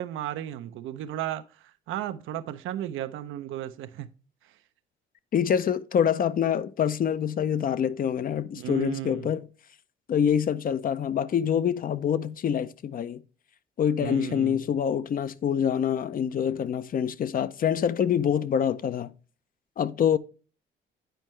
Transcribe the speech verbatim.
मारे ही हमको, क्योंकि थोड़ा, हाँ थोड़ा परेशान भी किया था हमने उनको वैसे। टीचर्स थोड़ा सा अपना पर्सनल गुस्सा भी उतार लेते होंगे ना स्टूडेंट्स के ऊपर। हम्म। तो यही सब चलता था, बाकी जो भी था बहुत अच्छी लाइफ थी भाई। कोई टेंशन नहीं, हम्म। सुबह उठना, स्कूल जाना, एंजॉय करना फ्रेंड्स के साथ। फ्रेंड सर्कल भी बहुत बड़ा होता था। अब तो